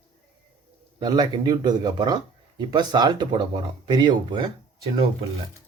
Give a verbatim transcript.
நல்லா கிண்டி விட்டதுக்கப்புறம் இப்போ சால்ட்டு போட போகிறோம். பெரிய உப்பு, சின்ன உப்பு இல்லை.